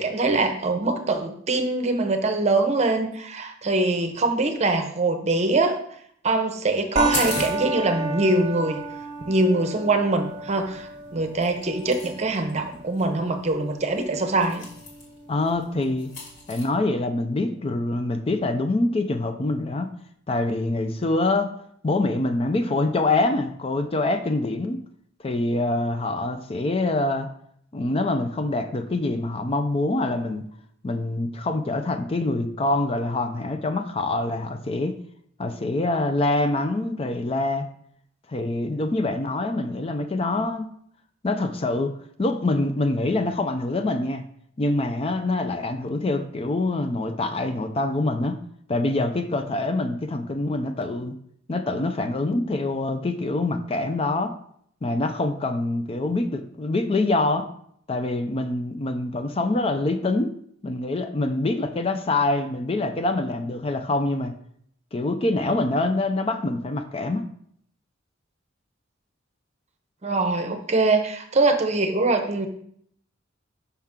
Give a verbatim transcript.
Cảm thấy là, ừ, mất tự tin khi mà người ta lớn lên. Thì không biết là hồi bé á, ông sẽ có hay cảm giác như là nhiều người nhiều người xung quanh mình ha, người ta chỉ trích những cái hành động của mình hông? Mặc dù là mình chả biết tại sao sai á. Ờ, thì bạn nói vậy là mình biết r mình biết là đúng cái trường hợp của mình rồi đó. Tại vì ngày xưa á, bố mẹ mình bạn biết phụ huynh châu Á mà, phụ huynh châu Á kinh điển thì, ờ, họ sẽ, ơ, nếu mà mình không đạt được cái gì mà họ mong muốn, hoặc là mình mình không trở thành cái người con, gọi là, hoàn hảo trong mắt họ, là họ sẽ họ sẽ, ơ, la mắng rồi la. Thì đúng như bạn nói, mình nghĩ là mấy cái đó nó thật sự lúc mình mình nghĩ là nó không ảnh hưởng đến mình nha, nhưng mà á, nó lại ảnh hưởng theo kiểu, ơ, nội tại, nội tâm của mình á. Tại bây giờ cái cơ thể mình, cái thần kinh của mình nó tự nó tự nó phản ứng theo, ơ, cái kiểu mặc cảm đó, mà nó không cần, kiểu, biết được biết lý do á. Tại vì mình mình vẫn sống rất là lý tính, mình nghĩ là mình biết là cái đó sai, mình biết là cái đó mình làm được hay là không, nhưng mà, kiểu, cái não mình nó nó nó bắt mình phải mặc cảm á. Rồi, ô kê, tức là tôi hiểu rồi, ừm.